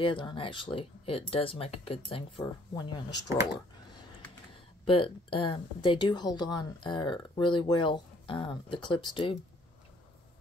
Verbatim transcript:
The other one, actually, it does make a good thing for when you're in a stroller. But um, they do hold on uh, really well. Um, the clips do.